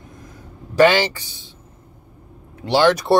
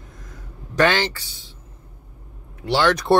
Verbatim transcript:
banks, large corporations,